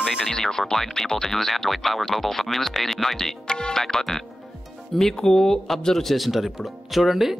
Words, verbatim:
Made it easier for blind people to use Android-powered mobile phone. Music eighty ninety. Back button. మీకు observe చేసింటారు ఇప్పుడు చూడండి